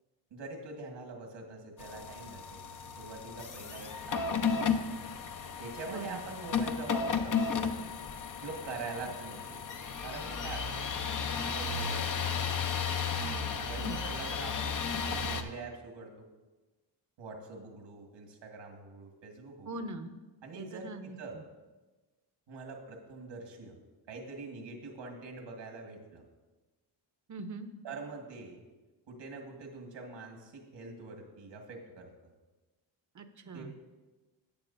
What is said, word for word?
जरी तो ध्यानाला बसत नसेल, त्याला टाईम नसेल, सुरुवातीला पहिला एक त्याच्यामध्ये आपण मोबाईलचा उपयोग करायलाच नाही. कारण ॲप्स उघडतो, व्हॉट्सअप उघडू, इंस्टाग्राम उघडू, फेसबुक हो उघडू ना. आणि ते तर जर आहे. तिथं मला प्रथमदर्शी काहीतरी निगेटिव्ह कंटेंट बघायला भेटलं, हं, हं. तर मग ते कुठे ना कुठे तुमच्या मानसिक हेल्थवरती अफेक्ट करतं. अच्छा. ते